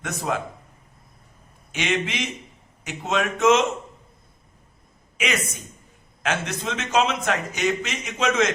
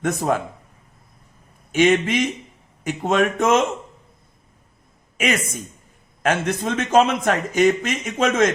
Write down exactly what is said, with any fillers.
this one, A B equal to A C, and this will be common side, A P equal to A